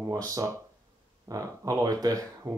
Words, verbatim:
muun muassa aloite